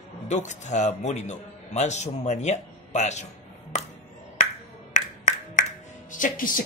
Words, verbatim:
ドクター森のマンションマニアバージョン。シャキシャキ